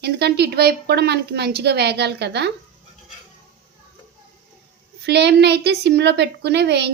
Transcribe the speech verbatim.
ఎందుకంటే ఇటువైపు కూడా మనకి మంచిగా వేగాలి కదా. ఫ్లేమ్ని అయితే సిమ్లో పెట్టుకునే వేయి